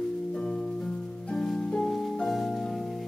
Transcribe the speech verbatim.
(no speech)